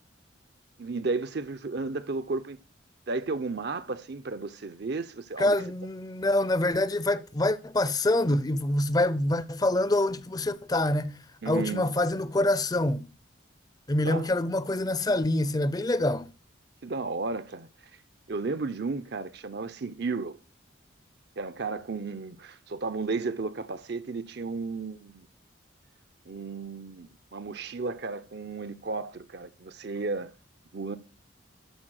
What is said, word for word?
E daí você anda pelo corpo. Daí tem algum mapa assim para você ver se você. Cara, você... não, na verdade vai, vai passando e você vai, vai falando aonde que você tá, né? A última Uhum. fase é no coração. Eu me lembro que Ah, era alguma coisa nessa linha, assim, era bem legal. que da hora, cara. Eu lembro de um cara que chamava-se Hero, que era um cara com. Soltava um laser pelo capacete e ele tinha um, um- uma mochila, cara, com um helicóptero, cara, que você ia voando.